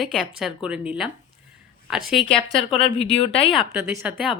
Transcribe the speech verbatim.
capture করে নিলাম, আর সেই ক্যাপচার করার ভিডিওটাই আপনাদের সাথে